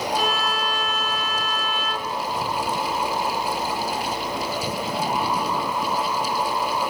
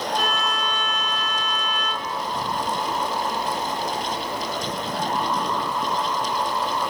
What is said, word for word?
(no speech)